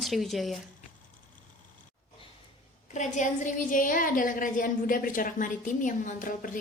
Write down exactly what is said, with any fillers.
Sriwijaya. Kerajaan Sriwijaya adalah kerajaan Buddha bercorak maritim yang mengontrol perdesaan